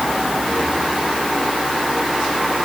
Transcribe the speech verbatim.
(no speech)